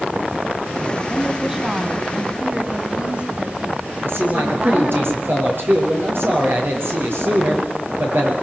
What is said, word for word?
And with the showers and clear evenings and Seemed like a pretty decent fellow, too, and I'm sorry I didn't see you sooner, but better